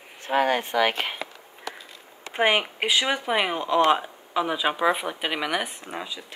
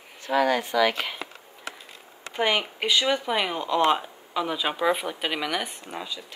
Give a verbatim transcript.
So it's like playing, she was playing a lot on the jumper for like thirty minutes, and now she's